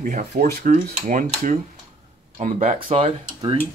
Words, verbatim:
We have four screws, one, two, on the back side, three,